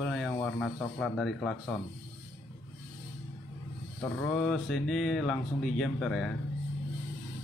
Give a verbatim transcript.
yang warna coklat dari klakson. Terus ini langsung di jumper ya.